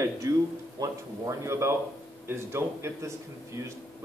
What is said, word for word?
I do want to warn you about is don't get this confused